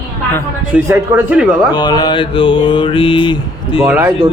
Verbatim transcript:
Suicide করেছিলি বাবা? গলায় দড়ি গলায় দড়ি